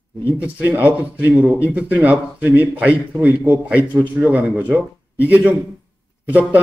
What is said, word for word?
인풋 스트림, 아웃풋 스트림으로, 인풋 스트림, 아웃풋 스트림이 바이트로 읽고 바이트로 출력하는 거죠. 이게 좀 부적당